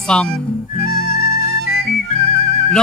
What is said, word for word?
From